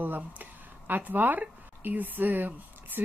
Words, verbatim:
Отвар из